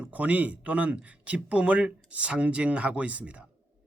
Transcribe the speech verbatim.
권위 또는 기쁨을 상징하고 있습니다.